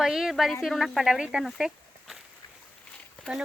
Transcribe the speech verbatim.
Ahí va a decir unas palabritas, no sé.